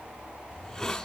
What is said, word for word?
(no speech)